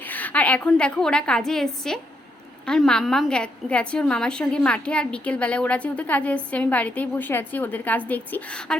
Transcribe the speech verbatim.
আর এখন দেখো ওরা কাজে এসছে, আর মাম্মাম গেছে ওর মামার সঙ্গে মাঠে, আর বিকেলবেলায় ওরা যেহেতু কাজে এসছে আমি বাড়িতেই বসে আছি, ওদের কাজ দেখছি। আর